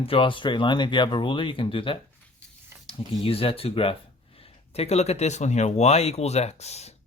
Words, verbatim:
Draw a straight line. If you have a ruler, you can do that. You can use that to graph. Take a look at this one here. Y equals x.